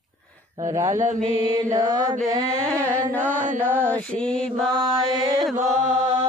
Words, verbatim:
रल मिल बेन नसीबाए